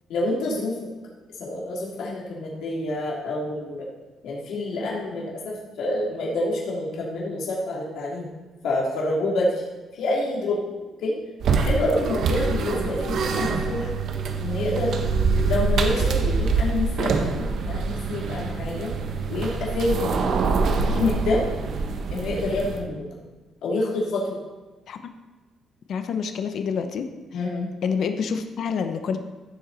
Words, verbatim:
لو أنت ظروفك سواء بقى ظروف أهلك المادية أو ال يعني في الأهل للأسف ما يقدروش كانوا يكمّلوا وصرف على التعليم، فخرّجوه بدري، في أي drop أوكي، حلو أوي موضوع الجواز ده إن هو المفروض إنه يقدر لمّا يوصل يكون أهله مستوعبين، أهله يبقى حاجة ويبقى فاهم قيمة ده، إنه يقدر ياخد النقطة أو ياخد الخطوة. أنتِ عارفة المشكلة في إيه دلوقتي؟ إمم. إني بقيت باشوف فعلًا إن كل